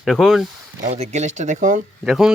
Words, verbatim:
দেখুন আমাদের গ্যালেজটা দেখুন দেখুন